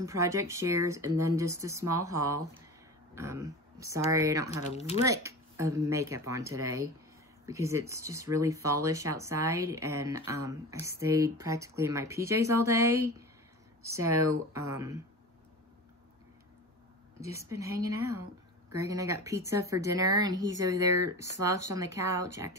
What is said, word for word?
project shares, and then just a small haul. Um, sorry I don't have a lick of makeup on today because it's just really fallish outside, and um, I stayed practically in my P Js all day. So, um, just been hanging out. Greg and I got pizza for dinner, and he's over there slouched on the couch acting